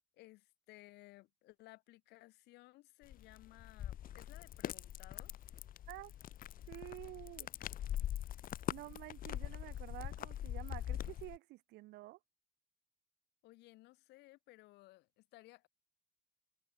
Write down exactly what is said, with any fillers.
Este, la aplicación se llama, es la de Preguntado. Ah, sí. No manches, yo no me acordaba cómo se llama. ¿Crees que sigue existiendo? Oye, no sé, pero estaría